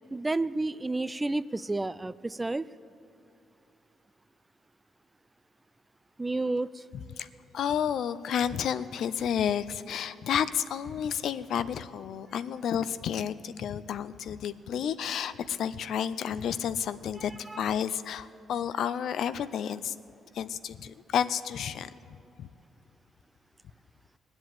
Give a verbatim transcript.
than we initially preser- uh, perceive. Mute. Oh, quantum physics. That's always a rabbit hole. I'm a little scared to go down too deeply. It's like trying to understand something that defies all our everyday inst- institu- institution.